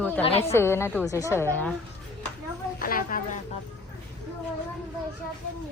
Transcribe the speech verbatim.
ดูแต่ไม่ซื้อนะดูเฉยๆนะอะไรครับอะไรครับ